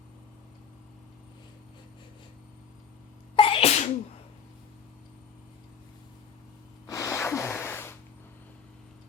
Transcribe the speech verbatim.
(no speech)